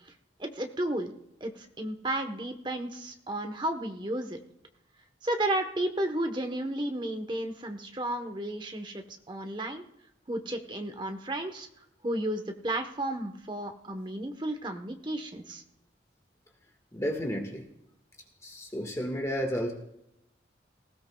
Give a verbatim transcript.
It's a tool, its impact depends on how we use it. So, there are people who genuinely maintain some strong relationships online, who check in on friends, who use the platform for a meaningful communications. Definitely. Social media has al-